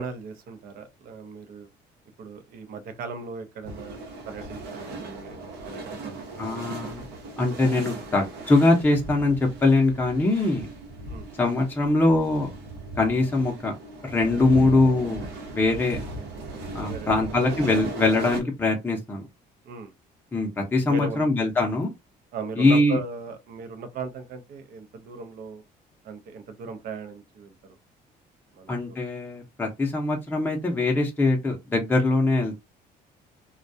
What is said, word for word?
ప్రయాణాలు చేస్తుంటారా? ఆహ్, మీరు ఇప్పుడు ఈ మధ్య కాలంలో ఎక్కడైనా పర్యటించడం గాని ఆ! అంటే నేను తరచుగా చేస్తానని చెప్పలేను కానీ, హ్మ్. సంవత్సరంలో కనీసం ఒక రెండు, మూడు వేరే ఆహ్, వేరే ప్రాంతాలకి వెళ్ వెళ్ళడానికి ప్రయత్నిస్తాను. హ్మ్. హ్మ్. ప్రతి మీరు సంవత్సరం వెళ్తాను. ఆ! ఈ మీరున్న ప్రా మీరున్న ప్రాంతం కంటే ఎంత దూరంలో అంటే ఎంత దూరం ప్రయాణించి వెళ్తారు? మామూలుగా అంటే రోజు? ప్రతి సంవత్సరం అయితే వేరే స్టేట్ దగ్గరలోనే ఎల్